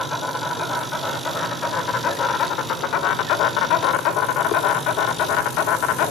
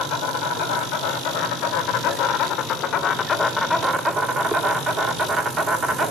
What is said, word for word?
(no speech)